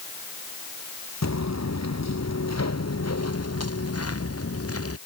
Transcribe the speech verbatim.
(no speech)